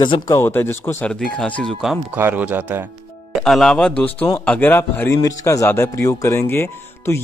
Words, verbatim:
गजब का होता है, जिसको सर्दी खांसी जुकाम बुखार हो जाता है। अलावा दोस्तों अगर आप हरी मिर्च का ज्यादा प्रयोग करेंगे तो